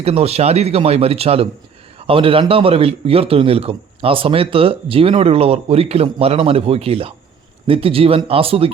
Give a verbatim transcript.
ർ ശാരീരികമായി മരിച്ചാലും അവൻ്റെ രണ്ടാം വരവിൽ ഉയർത്തെഴുന്നേൽക്കും. ആ സമയത്ത് ജീവനോടെയുള്ളവർ ഒരിക്കലും മരണം അനുഭവിക്കുകയില്ല, നിത്യജീവൻ ആസ്വദിക്കും.